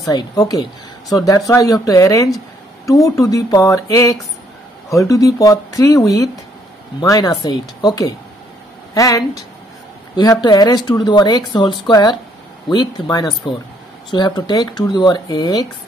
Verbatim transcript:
side. Okay, so that's why you have to arrange two to the power x whole to the power three with minus eight. Okay, and we have to arrange two to the power x whole square with minus four. So we have to take two to the power x